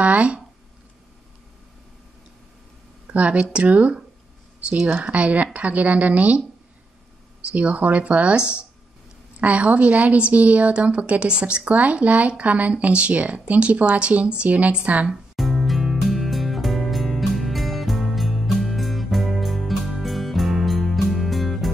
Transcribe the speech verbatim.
I grab it through. So you I target underneath. So you hold it first. I hope you like this video. Don't forget to subscribe, like, comment, and share. Thank you for watching. See you next time.